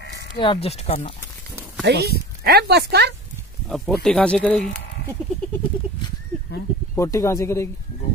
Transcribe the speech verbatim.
Adjust करना है। ए बस कर। अब पोटी कहाँ से करेगी? पोटी कहाँ से करेगी?